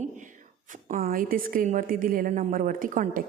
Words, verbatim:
इथे स्क्रीनवरती दिलेल्या नंबरवरती कॉन्टॅक्ट